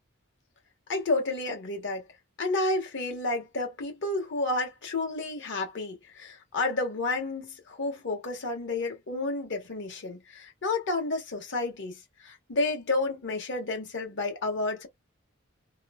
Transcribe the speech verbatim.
I totally agree that. And I feel like the people who are truly happy are the ones who focus on their own definition, not on the society's. They don't measure themselves by awards